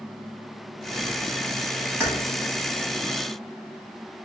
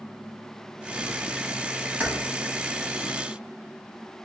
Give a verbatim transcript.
(no speech)